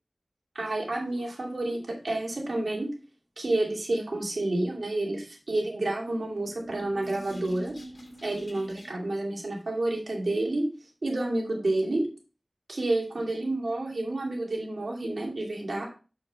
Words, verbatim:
Ai, a minha favorita é essa também, que eles se reconciliam, né, e ele f e ele grava uma música pra ela na gravadora, aí ele manda o recado, mas a minha cena favorita é dele e do amigo dele, que aí quando ele morre, um amigo dele morre, né, de verdade